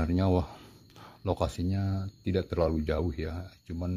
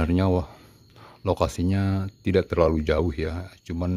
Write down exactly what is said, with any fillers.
Sebenarnya wah, lokasinya tidak terlalu jauh ya, cuman